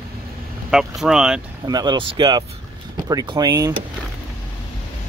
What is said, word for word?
up front and that little scuff pretty clean.